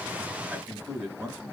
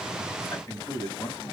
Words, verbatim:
I've concluded once more.